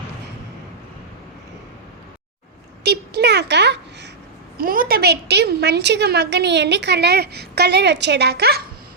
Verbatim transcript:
తిప్పినాక మూత పెట్టి మంచిగా మగ్గనియండి, కలర్ కలర్ వచ్చేదాకా.